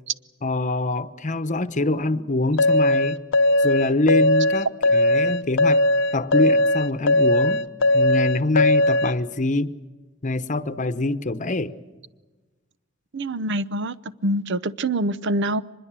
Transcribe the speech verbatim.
ờ, theo dõi chế độ ăn uống cho mày, rồi là lên các cái kế hoạch tập luyện xong rồi ăn uống, ngày hôm nay tập bài gì, ngày sau tập bài gì, kiểu vậy. Nhưng mà mày có tập kiểu tập trung vào một phần nào?